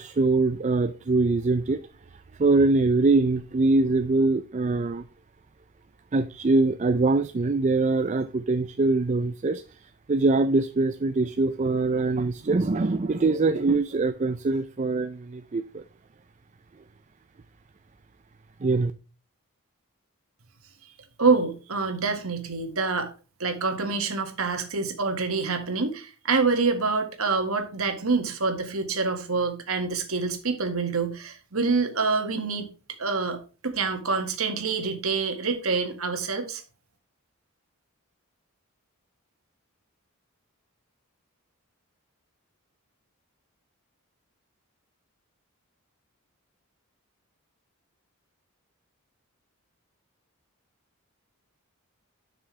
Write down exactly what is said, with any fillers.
showed uh, through, isn't it? For an every increasable uh, achieve advancement, there are uh, potential downsides. The job displacement issue, for an instance, it is a huge uh, concern for uh, many people. You know. Oh, uh, definitely. The like automation of tasks is already happening. I worry about uh, what that means for the future of work and the skills people will do. Will uh, we need uh, to con- constantly retain, retrain ourselves?